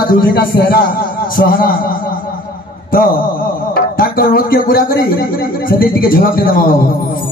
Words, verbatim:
दूल्हे का चेहरा सुहाना तो ताकर रोज के पूरा करी सदी टिके झलक दे दमा।